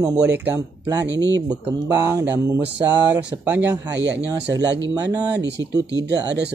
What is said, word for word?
membolehkan plant ini berkembang dan membesar sepanjang hayatnya selagi mana di situ tidak ada